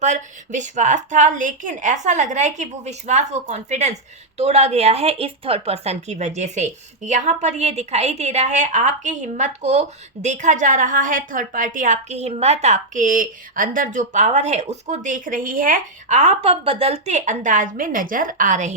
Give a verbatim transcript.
पर विश्वास था, लेकिन ऐसा लग रहा है कि वो विश्वास, वो कॉन्फिडेंस तोड़ा गया है इस थर्ड पर्सन की वजह से। यहाँ पर ये दिखाई दे रहा है आपकी हिम्मत को देखा जा रहा है, थर्ड पार्टी आपकी हिम्मत, आपके अंदर जो पावर है उसको देख रही है। आप अब बदलते अंदाज में नजर आ रहे